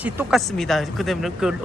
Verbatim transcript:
똑같습니다. 그 때문에 그